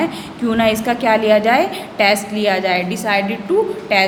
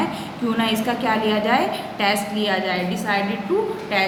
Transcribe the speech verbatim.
क्यों ना इसका क्या लिया जाए, टेस्ट लिया जाए। Decided to test